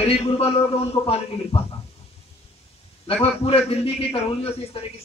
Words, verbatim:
गरीब गुरबा लोग उनको पानी नहीं मिल पाता। लगभग पूरे दिल्ली की कॉलोनियों से इस तरह की